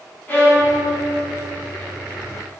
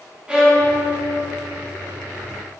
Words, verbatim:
(no speech)